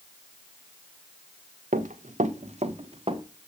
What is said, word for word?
(no speech)